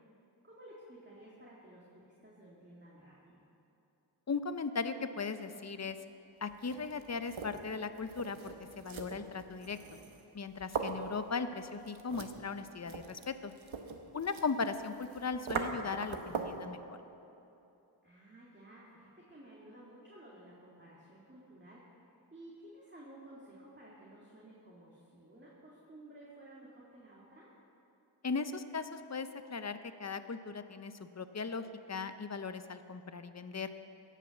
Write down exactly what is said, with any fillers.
¿Cómo lo explicarías para que los turistas lo entiendan rápido? Un comentario que puedes decir es, aquí regatear es parte de la cultura porque se valora el trato directo, mientras que en Europa el precio fijo muestra honestidad y respeto. Una comparación cultural suele ayudar a lo que entiendan mejor. Ah, ya, fíjate que me ayuda mucho lo de la comparación cultural. ¿Y tienes algún consejo para que no suene como si una costumbre fuera mejor que la otra? En esos casos puedes aclarar que cada cultura tiene su propia lógica y valores al comprar y vender.